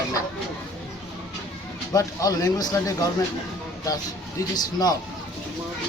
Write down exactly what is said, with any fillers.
But all language learning government does. This is not.